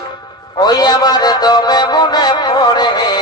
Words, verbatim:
ওই আমার দমে মনে পড়ে